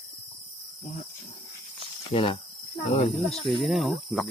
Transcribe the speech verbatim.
Yan ah. Oh, pwede na oh. Laki.